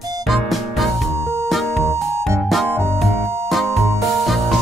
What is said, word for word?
(no speech)